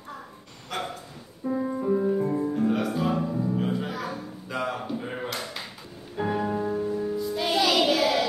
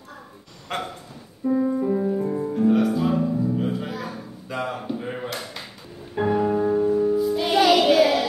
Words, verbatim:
Up. And the last one, you want to try again? Down. Very well.